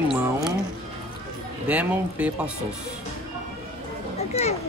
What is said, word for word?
Limão, Lemon Pepper Sauce.